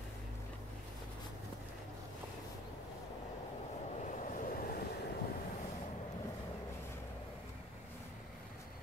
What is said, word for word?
(no speech)